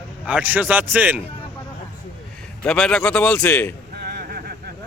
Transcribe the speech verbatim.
আটশো চাচ্ছেন, ব্যাপারটা কত বলছে?